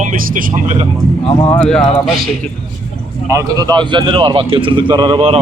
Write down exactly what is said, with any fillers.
on beşi de şu anda veren var. Ama ya araba şirketi. Arkada daha güzelleri var bak, yatırdıkları arabalara bak.